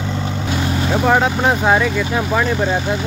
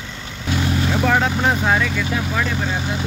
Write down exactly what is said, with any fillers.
कबाड़ अपना सारे खेतों में पानी भरा था।